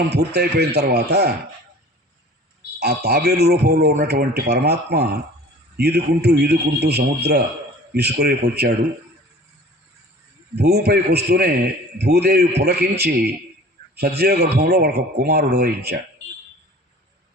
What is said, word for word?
పూర్తయిపోయిన తర్వాత ఆ తాబేలు రూపంలో ఉన్నటువంటి పరమాత్మ ఈదుకుంటూ ఈదుకుంటూ సముద్ర ఇసుకలోకి వచ్చాడు. భూమిపైకి వస్తూనే భూదేవి పులకించి సత్యగర్భంలో ఒక కుమారుడు ఉదయించాడు.